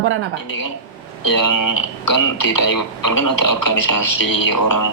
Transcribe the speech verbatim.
Laporan apa? Ini kan yang kan di Taiwan kan ada organisasi orang